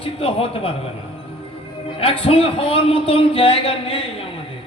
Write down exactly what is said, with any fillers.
চিন্তা হতে পারবে না, একসঙ্গে হওয়ার মতন জায়গা নেই আমাদের।